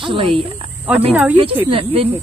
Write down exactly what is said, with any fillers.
Actually, I, I mean, no, YouTube, YouTube.